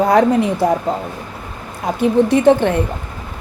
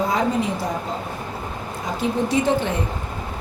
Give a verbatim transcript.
व्यवहार में नहीं उतार पाओगे, आपकी बुद्धि तक रहेगा।